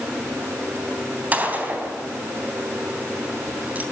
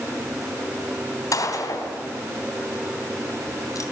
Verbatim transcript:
(no speech)